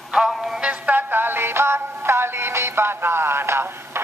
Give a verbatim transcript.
Come, Mister Taliban, tally me banana.